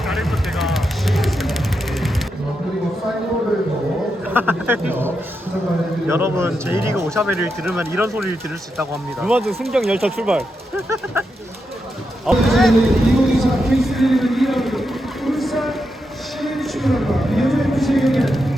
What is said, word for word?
잘했어 제가. 여러분 제이리그 오샤베리를 들으면 이런 소리를 들을 수 있다고 합니다. 누마드 승경 열차 출발.